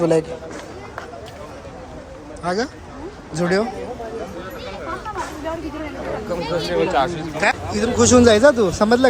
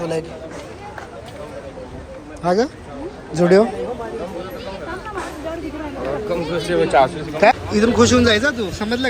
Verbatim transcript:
हा ग जुडिओ काय इथून खुश होऊन जायचा तू समजलं.